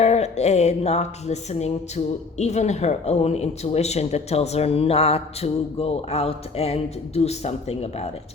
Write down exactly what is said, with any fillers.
uh, not listening to even her own intuition that tells her not to go out and do something about it.